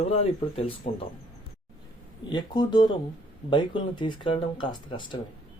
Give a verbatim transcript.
వివరాలు ఇప్పుడు తెలుసుకుందాం. ఎక్కువ దూరం బైకులను తీసుకెళ్లడం కాస్త కష్టమే.